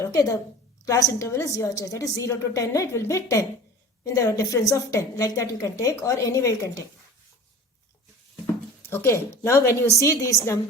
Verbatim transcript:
Okay, the class interval is your choice. That is zero to ten, it will be ten. In the difference of ten. Like that you can take, or any way you can take. Okay, now when you see these numbers,